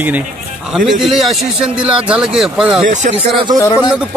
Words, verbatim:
आम्ही दिले आश्वासन दिलं झालं की